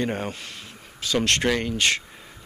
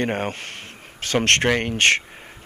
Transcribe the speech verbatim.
you know, some strange